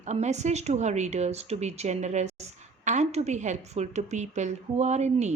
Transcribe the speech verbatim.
a message to her readers to be generous and to be helpful to people who are in need.